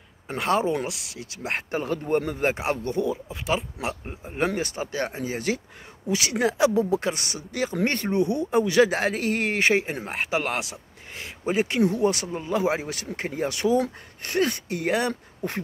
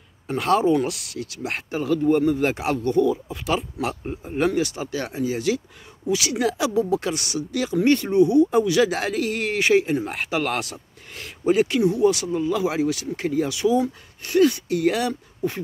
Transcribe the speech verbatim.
نهار ونص يتسمى حتى الغدوه من ذاك على الظهور افطر، لم يستطيع ان يزيد. وسيدنا ابو بكر الصديق مثله او زاد عليه شيئا ما حتى العصر، ولكن هو صلى الله عليه وسلم كان يصوم ثلاث ايام وفي